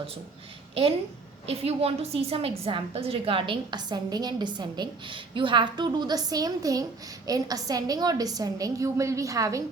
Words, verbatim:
also. In if you want to see some examples regarding ascending and descending, you have to do the same thing. In ascending or descending, you will be having